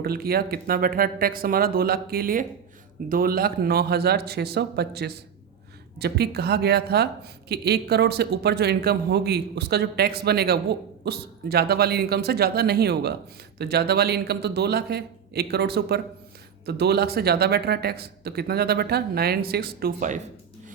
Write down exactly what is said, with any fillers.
Total किया, कितना बैठा टैक्स हमारा दो लाख के लिए, दो लाख नौ हज़ार छः सौ पच्चीस। जबकि कहा गया था कि एक करोड़ से ऊपर जो इनकम होगी उसका जो टैक्स बनेगा वो उस ज़्यादा वाली इनकम से ज़्यादा नहीं होगा। तो ज़्यादा वाली इनकम तो दो लाख है, एक करोड़ से ऊपर, तो दो लाख से ज़्यादा बैठ रहा है टैक्स। तो कितना ज़्यादा बैठा, नाइन सिक्स टू फाइव।